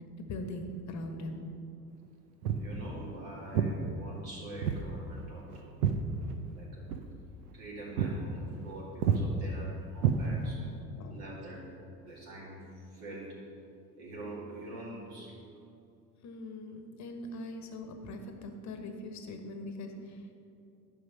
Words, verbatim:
the building around them. You know, I once saw a government auto, like a freedom and floor because of there are no bats left that the sign felt hero- erroneously. Mm, and I saw a private doctor review statement because